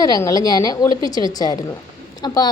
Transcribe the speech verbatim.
സാധനങ്ങൾ ഞാൻ ഒളിപ്പിച്ച് വെച്ചായിരുന്നു. അപ്പോൾ